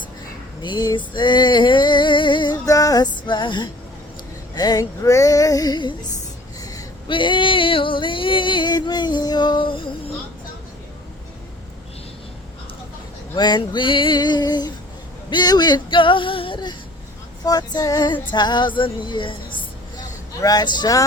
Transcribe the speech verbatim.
He saved us by and grace will lead me on. When we be with God for ten thousand years, bright shine.